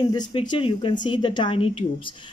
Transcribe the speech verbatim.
In this picture, you can see the tiny tubes.